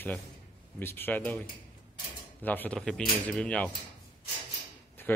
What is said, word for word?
Byś sprzedał i zawsze trochę pieniędzy bym miał.